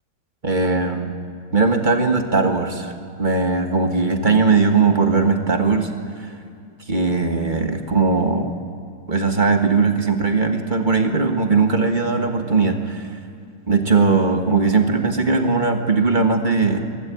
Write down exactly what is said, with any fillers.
Eh, Mira, me estaba viendo Star Wars. Me, como que este año me dio como por verme Star Wars, que es como esa saga de películas que siempre había visto por ahí, pero como que nunca le había dado la oportunidad. De hecho, como que siempre pensé que era como una película más de,